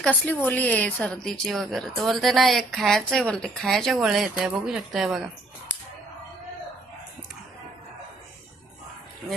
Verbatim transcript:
कसली बोली आहे सर्दीची वगैरे, तर बोलते ना एक खायचं आहे, बोलते खायच्या गोळ्या येत आहे, बघू शकताय बघा.